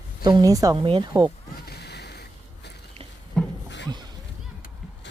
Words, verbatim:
ตรงนี้สองเมตรหก